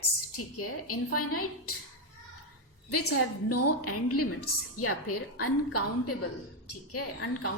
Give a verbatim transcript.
ठीक है, infinite which have no and limits, या फिर अनकाउंटेबल, ठीक है, अनकाउंट